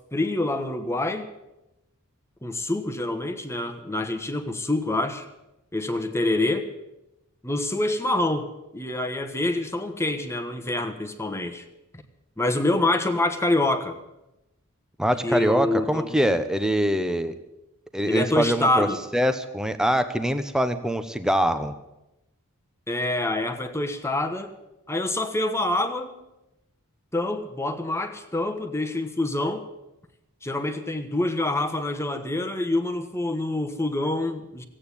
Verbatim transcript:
frio lá no Uruguai, com suco geralmente, né? Na Argentina com suco, eu acho. Eles chamam de tererê. No sul é chimarrão. E aí é verde, eles tomam quente, né? No inverno, principalmente. Mas o meu mate é o mate carioca. Mate carioca? Eu... Como que é? Ele... Ele eles é fazem algum processo com ele? Ah, que nem eles fazem com o cigarro. É, a erva é tostada. Aí eu só fervo a água, tampo, boto o mate, tampo, deixo em infusão. Geralmente eu tenho duas garrafas na geladeira e uma no, no fogão